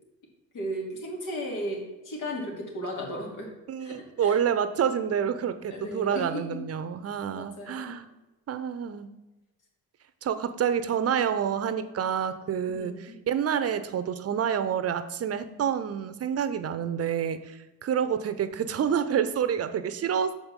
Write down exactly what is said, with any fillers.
그 생체 시간이 그렇게 돌아가더라고요. 음, 원래 맞춰진 대로 그렇게 또 네네. 돌아가는군요. 아, 맞아요. 아. 저 갑자기 전화 영어 하니까 그 네. 옛날에 저도 전화 영어를 아침에 했던 생각이 나는데 그러고 되게 그 전화 벨 소리가 되게 싫었